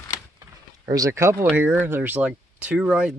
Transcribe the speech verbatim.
There's a couple here. There's like two right